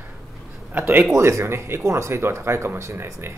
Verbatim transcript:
あとエコーですよね。エコーの精度は高いかもしれないですね。